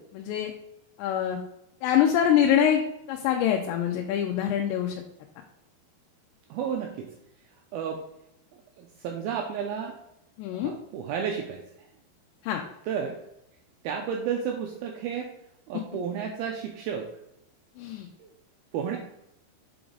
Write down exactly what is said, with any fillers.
म्हणजे अ, त्यानुसार निर्णय कसा घ्यायचा म्हणजे काही उदाहरण देऊ शकता का? हो, नक्कीच. अ, समजा आपल्याला अ, हं. पोहायला शिकायचं आहे. हां. तर त्याबद्दलचं पुस्तक हे अ, पोहण्याचा शिक्षक पोहण्या